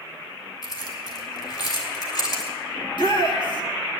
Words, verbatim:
Yes!